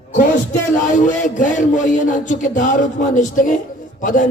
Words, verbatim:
coastal highway गैर मुहैया चुके दारुत्मा निष्ठगे पद